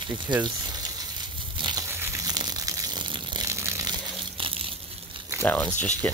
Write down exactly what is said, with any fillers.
because that one's just getting